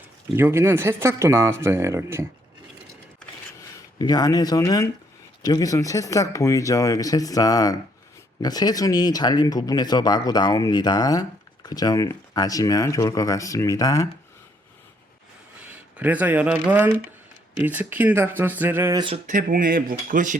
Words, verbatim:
여기는 새싹도 나왔어요. 이렇게. 이게 안에서는 여기선 새싹 보이죠? 여기 새싹. 그러니까 새순이 잘린 부분에서 마구 나옵니다. 그 점 아시면 좋을 것 같습니다. 그래서 여러분 이 스킨 답소스를 수태봉에 묶으실